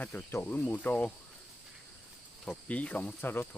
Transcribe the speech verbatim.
就走一木着，做比咁杀咗头。